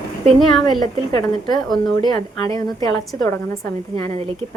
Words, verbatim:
പിന്നെ ആ വെള്ളത്തിൽ കിടന്നിട്ട് ഒന്നുകൂടി അടയൊന്ന് തിളച്ച് തുടങ്ങുന്ന സമയത്ത് ഞാനതിലേക്ക്